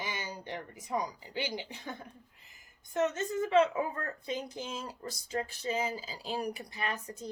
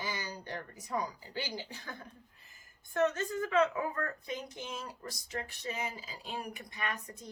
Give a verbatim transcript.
and everybody's home and reading it. So this is about overthinking, restriction, and incapacity.